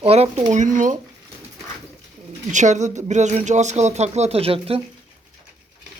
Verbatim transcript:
Arap da oyunlu. İçeride biraz önce az kala takla atacaktı.